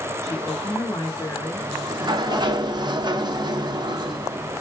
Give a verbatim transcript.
She opened the library.